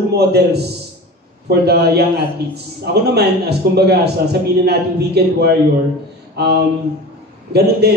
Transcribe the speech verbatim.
models for the young athletes. Ako naman, as kumbaga, sa sabihin na natin weekend warrior, um, ganun din.